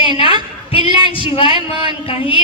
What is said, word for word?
ना पिल्लांशिवाय मन काही